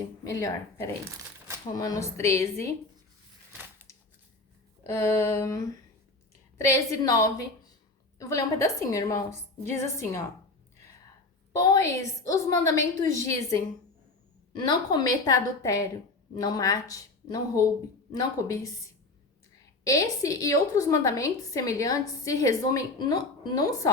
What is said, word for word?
melhor, peraí. Romanos treze. Um, treze, nove. Eu vou ler um pedacinho, irmãos. Diz assim, ó. Pois os mandamentos dizem: não cometa adultério, não mate, não roube, não cobice. Esse e outros mandamentos semelhantes se resumem no, num só.